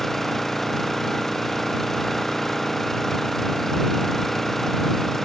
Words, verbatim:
(no speech)